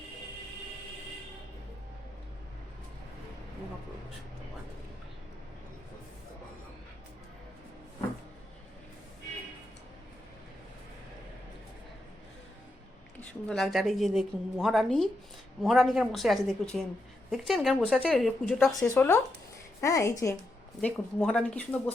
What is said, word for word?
মহাপ্রভু সত্যবান। কি সুন্দর লাগছে। আর এই যে দেখুন মহারানী, মহারানী কেন বসে আছে দেখেছেন, দেখছেন কেন বসে আছে? পুজোটা শেষ হলো, হ্যাঁ এই যে দেখুন মহারানী কি সুন্দর বসে